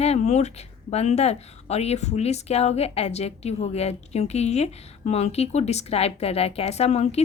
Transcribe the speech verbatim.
है मूर्ख, बंदर, और ये फुलिश क्या हो गया, एडजेक्टिव हो गया, क्योंकि ये मंकी को डिस्क्राइब कर रहा है। कैसा मंकी,